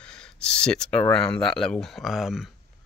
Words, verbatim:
sit around that level. Um,